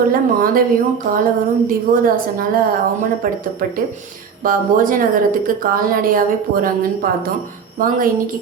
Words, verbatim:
சொல்ல மாதவியும் காலவரும் திவோதாசனால் அவமானப்படுத்தப்பட்டு பா போஜநகரத்துக்கு கால்நடையாகவே போகிறாங்கன்னு பார்த்தோம். வாங்க இன்னைக்கு